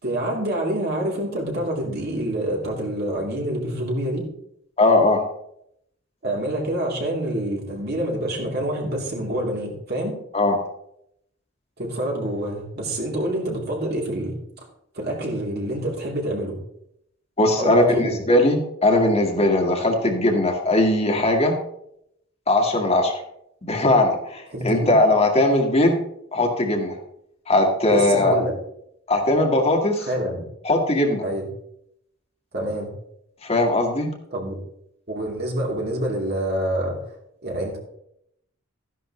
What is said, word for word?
تعدي عليها، عارف انت البتاع بتاعت الدقيق اللي- بتاعت العجين اللي بيفردوا بيها دي، اه اه اعملها كده عشان التتبيله ما تبقاش في مكان واحد بس من جوه البانيه، فاهم؟ اه. تتفرد جواه. بس انت قول لي انت بتفضل ايه في ال... في الاكل اللي انت بتحب تعمله، بص او انا ليك فيه. بالنسبه لي انا بالنسبه لي لو دخلت الجبنه في اي حاجه، عشرة من عشرة. بمعنى، انت لو هتعمل بيض حط جبنه، هت لسه هقول لك هتعمل بطاطس حالا. حط جبنه. ايوه، تمام. فاهم قصدي؟ طب وبالنسبه وبالنسبه لل، يعني انت